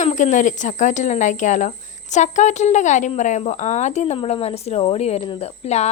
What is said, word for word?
നമുക്കിന്നൊരു ചക്കവറ്റൽ ഉണ്ടാക്കിയാലോ. ചക്കവറ്റലിൻ്റെ കാര്യം പറയുമ്പോൾ ആദ്യം നമ്മുടെ മനസ്സിൽ ഓടി വരുന്നത് പ്ലാ